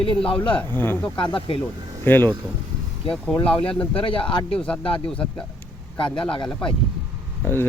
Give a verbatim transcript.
लावलं तो कांदा फेल होतो फेल होतो किंवा खोड लावल्यानंतर आठ दिवसात दहा दिवसात कांदा लागायला पाहिजे.